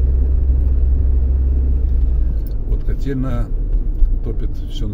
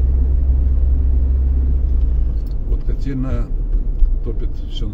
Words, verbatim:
Вот котельная топит все